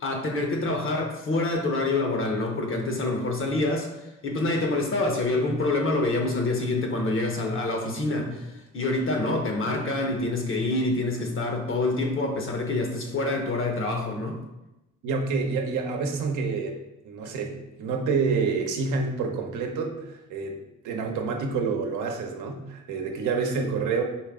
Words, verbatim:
a tener que trabajar fuera de tu horario laboral, ¿no? Porque antes a lo mejor salías y pues nadie te molestaba. Si había algún problema lo veíamos al día siguiente cuando llegas a, a la oficina. Y ahorita no, te marcan y tienes que ir y tienes que estar todo el tiempo a pesar de que ya estés fuera de tu hora de trabajo, ¿no? Y aunque, y a, y a veces aunque, no sé, no te exijan por completo, eh, en automático lo, lo haces, ¿no? Eh, de que ya ves el correo